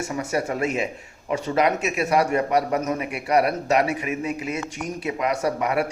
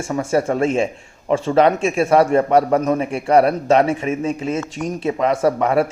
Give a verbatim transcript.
समस्या चल रही है और सूडान के, के साथ व्यापार बंद होने के कारण दाने खरीदने के लिए चीन के पास अब भारत